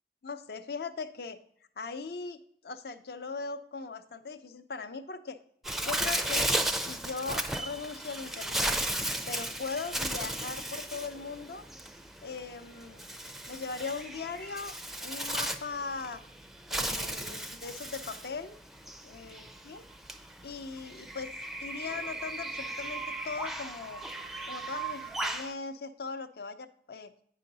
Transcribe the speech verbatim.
No sé, fíjate que ahí, o sea, yo lo veo como bastante difícil para mí porque yo creo que si yo renuncio al internet, pero puedo viajar por todo el mundo, em, me llevaría un diario, un mapa eh, de esos de papel, eh, ¿sí? Y pues iría anotando absolutamente todo, como, como todas mis experiencias, todo lo que vaya eh,